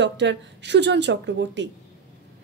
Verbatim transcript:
Doctor Sujan Chakraborty.